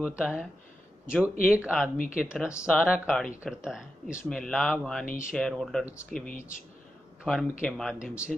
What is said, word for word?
होता है जो एक आदमी के तरह सारा कार्य करता है। इसमें लाभ हानि शेयर होल्डर्स के बीच फर्म के माध्यम से